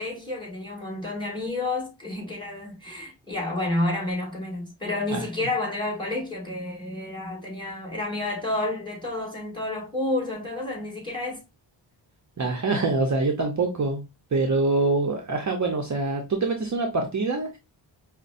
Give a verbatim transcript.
colegio, que tenía un montón de amigos, que, que era, ya, bueno, ahora menos que menos, pero ni Ah, siquiera cuando iba al colegio, que era, tenía, era amiga de todos, de todos en todos los cursos, en todas cosas, ni siquiera es. ajá, o sea, yo tampoco. Pero, ajá, bueno, o sea, tú te metes en una partida